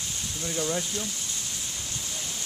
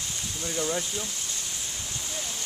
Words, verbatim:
You want me to go rescue him?